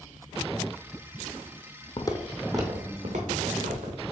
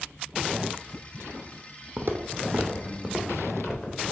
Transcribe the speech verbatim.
(no speech)